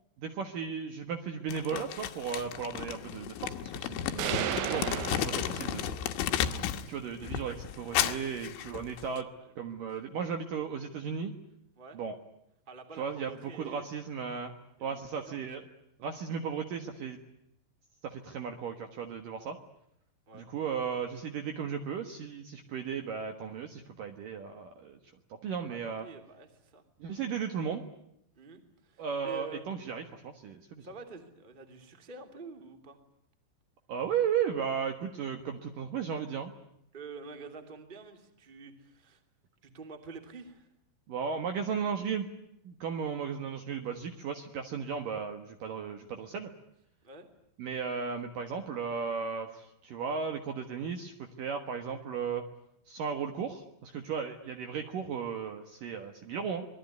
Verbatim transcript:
Des fois, j'ai même fait du bénévolat, tu vois, pour, euh, pour leur donner un peu de, de force. Tu vois, des de visions avec cette pauvreté, et tu vois, un état comme... Euh, moi, j'habite aux, aux États-Unis. Ouais. Bon, tu vois, il y a beaucoup de racisme. Euh, ouais, c'est ça, c'est... Racisme et pauvreté, ça fait... Ça fait très mal, quoi, au cœur, tu vois, de, de voir ça. Ouais. Du coup, euh, j'essaie d'aider comme je peux. Si, si je peux aider, bah tant mieux. Si je peux pas aider, euh, tant pis, hein, mais... Euh, bah, j'essaie d'aider tout le monde. Mmh. Euh, et, euh, et tant que j'y arrive, franchement, c'est ce que tu Ça va, t'as du succès un peu ou pas? Ah oui, oui, bah écoute, euh, comme toute entreprise, j'ai envie de dire. Le magasin tourne bien, même si tu, tu tombes un peu les prix? Bon, magasin de lingerie, comme mon magasin de lingerie basique, tu vois, si personne vient, bah j'ai pas de, j'ai pas de recel. Ouais. Mais, euh, mais par exemple, euh, tu vois, les cours de tennis, je peux faire par exemple euh, cent euros le cours. Parce que tu vois, il y a des vrais cours, euh, c'est mille euros. Hein.